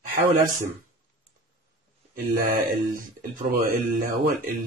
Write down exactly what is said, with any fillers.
احاول ارسم ال ال اللي هو ال